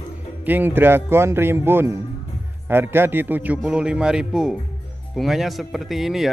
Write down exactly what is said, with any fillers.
King Dragon Rimbun, harga di tujuh puluh lima ribu. Bunganya seperti ini ya.